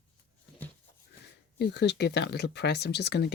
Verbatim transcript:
You could give that a little press. I'm just going to